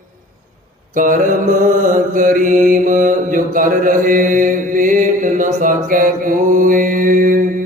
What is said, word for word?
ਕਰਮ cream ਜੋ ਕਰ ਰਹੇ ਵੇਟ ਨ ਸਾਕੈ ਕੋਇ।